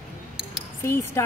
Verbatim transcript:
See, start.